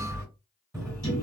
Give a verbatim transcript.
(no speech)